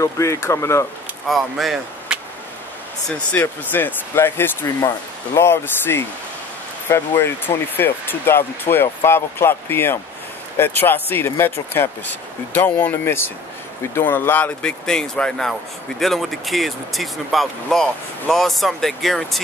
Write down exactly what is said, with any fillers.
Real big coming up. Oh man, Sincere presents Black History Month, The Law of the Sea, February the twenty-fifth, two thousand twelve, five o'clock p m at Tri-C, the Metro Campus. You don't want to miss it. We're doing a lot of big things right now. We're dealing with the kids. We're teaching them about the law. Law is something that guarantees